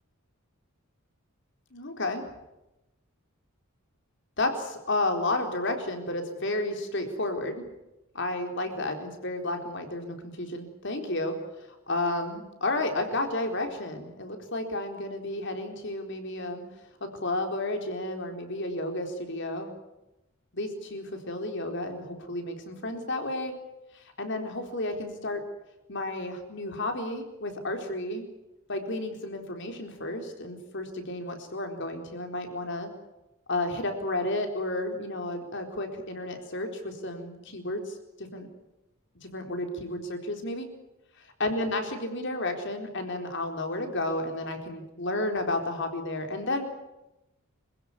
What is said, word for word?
Okay. That's a lot of direction, but it's very straightforward. I like that. It's very black and white. There's no confusion. Thank you. Um, all right, I've got direction. It looks like I'm going to be heading to maybe a, a club or a gym or maybe a yoga studio, at least to fulfill the yoga and hopefully make some friends that way. And then hopefully I can start my new hobby with archery by gleaning some information first. And first to gain what store I'm going to, I might want to uh, hit up Reddit or you know a, a quick internet search with some keywords, different different worded keyword searches maybe. And then that should give me direction, and then I'll know where to go, and then I can learn about the hobby there. And then